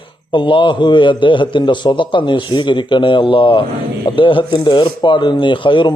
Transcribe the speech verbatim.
അല്ലാഹുവേ അദ്ദേഹത്തിന്റെ സ്വതക്ക നീ സ്വീകരിക്കണേ അല്ലാ. അദ്ദേഹത്തിന്റെ ഏർപ്പാടിൽ നീ ഖൈറും